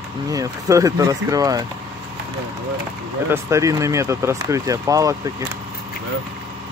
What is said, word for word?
Нет, кто это раскрывает? Это старинный метод раскрытия палок таких.